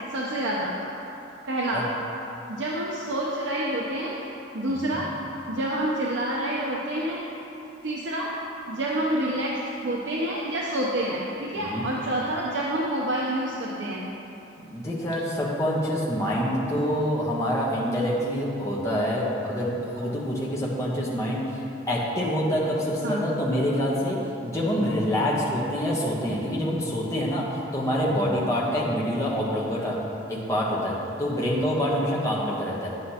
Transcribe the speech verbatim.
सबसे ज़्यादा। पहला, जब हम सोच रहे होते हैं। दूसरा, जब हम चिल्ला रहे होते हैं। तीसरा, जब हम रिलैक्स होते हैं या सोते हैं, ठीक है। हम्म। और चौथा, जब हम मोबाइल यूज़ करते हैं। देखिए यार, सबकॉन्शियस माइंड तो हमारा इंडायरेक्टली होता है। अगर अगर तो पूछे कि सबकॉन्शियस माइंड एक्टिव होता है कब सबसे ज़्यादा, हाँ। तो मेरे ख्याल से जब हम रिलैक्स होते हैं या सोते हैं। क्योंकि जब हम सोते हैं ना, तो हमारे बॉडी पार्ट का एक मेडुला ऑब्लोंगेटा एक पार्ट होता है, तो ब्रेन का वो पार्ट हमेशा काम करता रहता है।